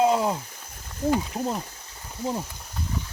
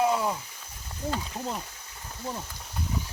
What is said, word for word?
아, 오, 더 많아, 더 많아.